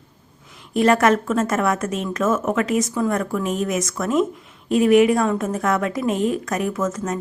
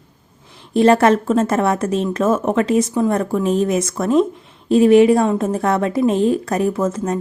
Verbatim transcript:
ఇలా కలుపుకున్న తర్వాత దీంట్లో ఒక టీ స్పూన్ వరకు నెయ్యి వేసుకొని, ఇది వేడిగా ఉంటుంది కాబట్టి నెయ్యి కరిగిపోతుందండి.